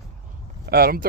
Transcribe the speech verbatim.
Adam,